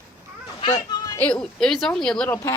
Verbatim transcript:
But it, it was only a little pack.